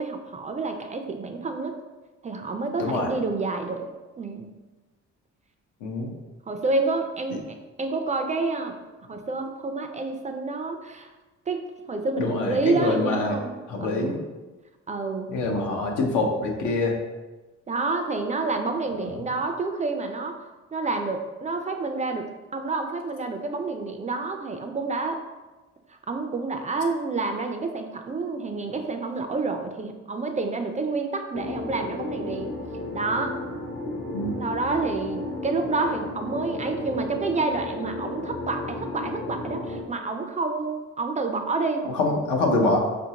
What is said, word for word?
học hỏi với lại cải thiện bản thân á, thì họ mới có Đúng thể rồi. đi đường dài được. Ừ. Ừ. Hồi xưa em có em em có coi cái uh, hồi xưa Thomas Edison đó, cái hồi xưa mình Đúng học rồi, lý cái đó người mà học lý, ừ. cái người mà họ chinh phục này kia. Đó thì nó làm bóng đèn điện đó, trước khi mà nó nó làm được, nó phát minh ra được, ông đó ông phát minh ra được cái bóng đèn điện đó thì ông cũng đã ông cũng đã làm ra những cái sản phẩm, hàng ngàn các sản phẩm lỗi rồi, thì ông mới tìm ra được cái nguyên tắc để ông làm ra bóng đèn điện đó. Sau đó thì cái lúc đó thì ông mới ấy, nhưng mà trong cái giai đoạn mà ông thất bại thất bại thất bại đó mà ông không ông từ bỏ đi, ông không ông không từ bỏ